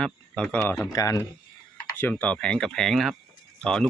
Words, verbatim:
ครับเราก็ทำการเชื่อมต่อแผงกับแผงนะครับต่อนุ